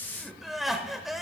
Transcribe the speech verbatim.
(no speech)